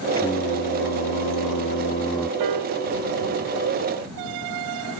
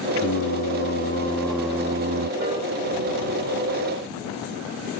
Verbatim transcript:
(no speech)